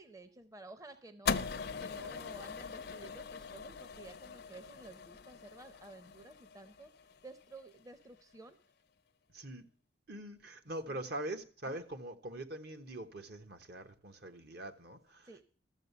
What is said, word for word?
leches para, ojalá que no, que no anden destruyendo sus cosas, porque ya como crecen les gusta hacer aventuras y tanto destru- destrucción. Sí. Mm, No, pero sabes, sabes, como, como yo también digo, pues es demasiada responsabilidad, ¿no? Sí,